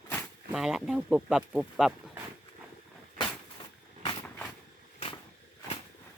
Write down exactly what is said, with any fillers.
มาละดังปุบปับปุบปับ